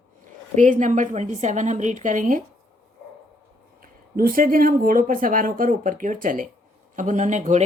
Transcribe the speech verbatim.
Page number twenty seven हम read करेंगे। दूसरे दिन हम घोड़ों पर सवार होकर ऊपर की ओर चले। अब उन्होंने घोड़े